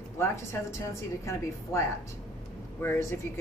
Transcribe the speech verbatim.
Black just has a tendency to kind of be flat, whereas if you could